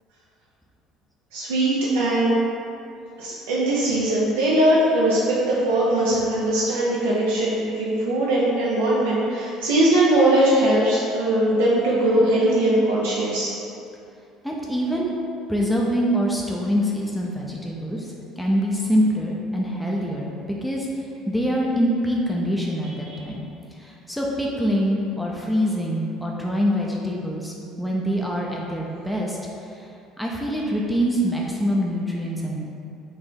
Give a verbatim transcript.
sweet and s- in this season. They learn to respect the farmers and understand the connection between food and environment. Seasonal knowledge helps uh, them to grow healthy and conscious. And even preserving or storing seasonal vegetables can be simpler and healthier because they are in peak condition at that time. So, pickling or freezing or drying vegetables when they are at their best, I feel it retains maximum nutrients and